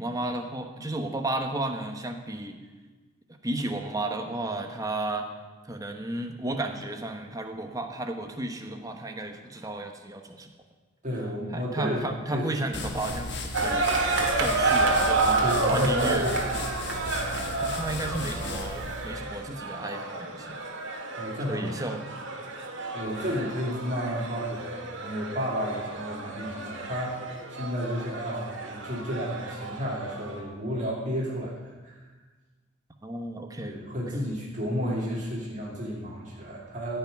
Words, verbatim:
妈妈的话，就是我爸爸的话呢，相比比起我妈妈的话，他可能我感觉上，他如果话他如果退休的话，他应该不知道要自己要做什么。对，我他他他不会像你爸爸这样子重视啊，玩音乐，他应该是没什么没什么自己的爱好那些，可以像我这里可以知道说，我爸爸以前的回忆，他现在就是啊，就这样闲下来的时候无聊憋出来。哦 ，OK， 会自己去琢磨一些事情，让自己忙起来。他